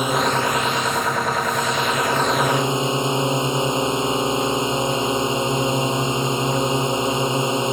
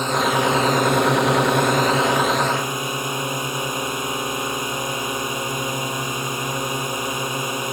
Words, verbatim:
(no speech)